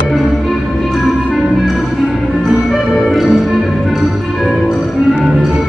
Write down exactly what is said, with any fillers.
(no speech)